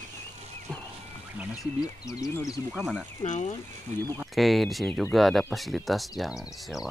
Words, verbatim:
Mana sih dia? Nu dia nu disibuk mana? Naon? Nu disibuk. Oke, di sini juga ada fasilitas yang sewa